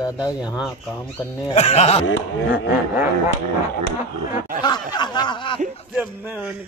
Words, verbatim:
दादा यहाँ काम करने आए जब मैं